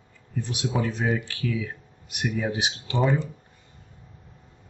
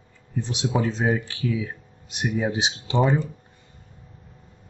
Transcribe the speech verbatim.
E você pode ver que seria do escritório.